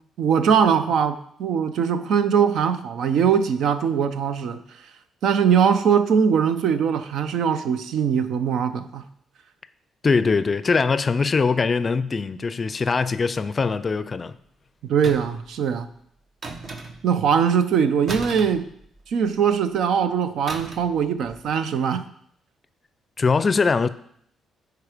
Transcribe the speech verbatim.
我这儿的话不就是昆州还好吧，也有几家中国超市，但是你要说中国人最多的还是要数悉尼和墨尔本吧。对对对，这两个城市我感觉能顶，就是其他几个省份了都有可能。对呀，是呀，那华人是最多，因为据说是在澳洲的华人超过一百三十万。主要是这两个